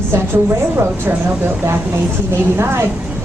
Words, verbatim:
Central Railroad Terminal, built back in eighteen eighty-nine.